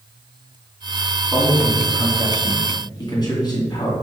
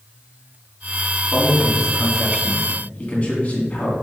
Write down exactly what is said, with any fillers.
Following his confession, he contributed powerfully